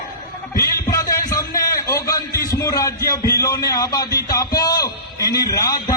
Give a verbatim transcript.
ભીલ પ્રદેશ અમને ઓગણત્રીસમું રાજ્ય ભીલોને આબાદી આપો એની રાહ